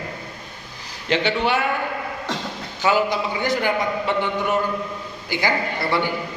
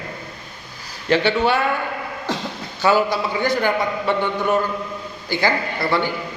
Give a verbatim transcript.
Yang kedua, kalau tambang kerja sudah dapat bantuan telur ikan, Kang Tony?